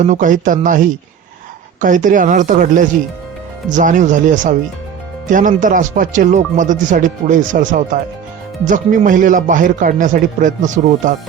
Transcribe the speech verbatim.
जणू काही त्यांनाही काहीतरी अनर्थ घडल्याची जाणीव झाली असावी. त्यानंतर आसपासचे लोक मदतीसाठी पुढे सरसावत आहे. जखमी महिलेला बाहेर काढण्यासाठी प्रयत्न सुरू होतात.